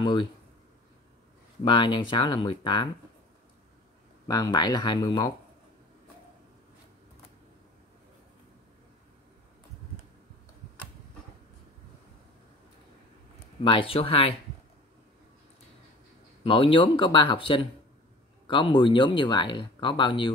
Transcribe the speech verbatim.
mươi. ba nhân sáu là mười tám. ba nhân bảy là hai mươi mốt. Bài số hai. Mỗi nhóm có ba học sinh, có mười nhóm như vậy có bao nhiêu